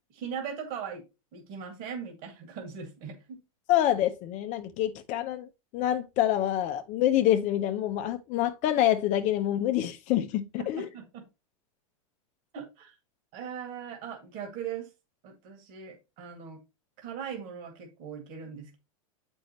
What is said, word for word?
火鍋とかは行きませんみたいな感じですね。そうですね。なんか激辛なんたらは無理ですみたいな、もう、ま、真っ赤なやつだけでもう無理ですみたいな。えー、あ、逆です。私、あの、辛いものは結構いけるんですけど。